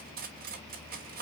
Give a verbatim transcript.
(no speech)